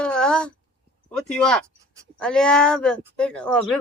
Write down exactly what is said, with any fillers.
શું થયું? અલ્યા